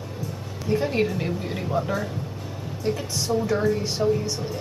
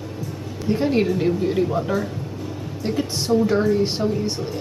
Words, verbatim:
I think I need a new beauty blender. It gets so dirty so easily.